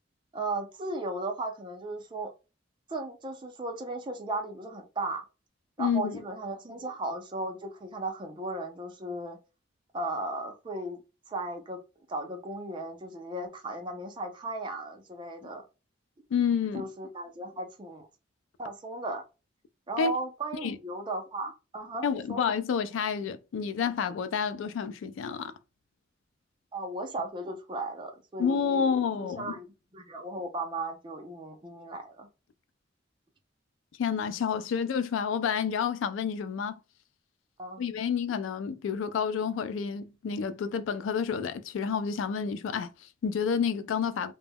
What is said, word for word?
呃，自由的话，可能就是说，正就是说这边确实压力不是很大，然后基嗯本上就天气好的时候，就可以看到很多人就是，呃，会在一个找一个公园，就直接躺在那边晒太阳之类的，就嗯，是感觉还挺放松的。然哎，后关于旅你游的话，啊哈，哎，我不你说，好意思，我插一句，你在法国待了多长时间了？呃，我小学就出来了，所以就相哦，当于我和我爸妈就移民移民来了。天呐，小学就出来！我本来你知道我想问你什么吗？我以嗯。为你可能比如说高中或者是那个读在本科的时候再去，然后我就想问你说，哎，你觉得那个刚到法